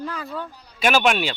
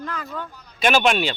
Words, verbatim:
না গো। কেন পাননি?